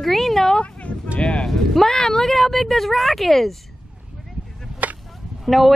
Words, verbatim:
Green though. Yeah. Mom, look at how big this rock is. No.